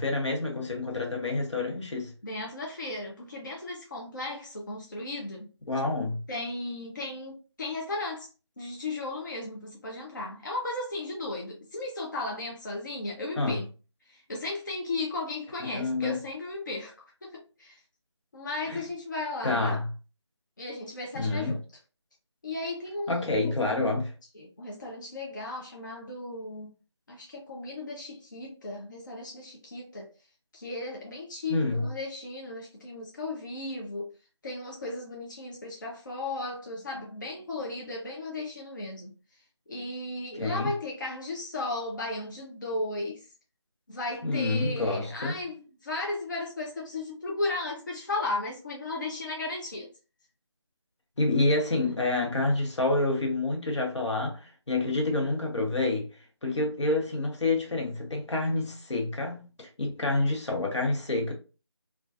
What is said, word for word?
Feira mesmo, eu consigo encontrar também restaurantes? Dentro da feira, porque dentro desse complexo construído Uau! tem tem tem restaurantes de tijolo mesmo, que você pode entrar. É uma coisa assim de doido. Se me soltar lá dentro sozinha, eu me Ah, perco. Eu sempre tenho que ir com alguém que conhece, porque eu caramba. sempre me perco. Mas a gente vai lá Tá. e a gente vai se achar Hum. junto. E aí tem um, um Ok, claro, óbvio. restaurante, um restaurante legal chamado, acho que é Comida da Chiquita, Restaurante da Chiquita, que ele é bem típico Hum. nordestino, acho que tem música ao vivo, tem umas coisas bonitinhas para tirar foto, sabe? Bem colorido, é bem nordestino mesmo. E lá vai Ok. ter carne de sol, baião de dois, vai Hum, ter, gosto. ai, várias e várias coisas que eu preciso procurar antes para te falar, mas comida nordestina é garantida. E, e, assim, é, a carne de sol eu ouvi muito já falar, e acredita que eu nunca provei, porque eu, eu, assim, não sei a diferença. Tem carne seca e carne de sol. A carne seca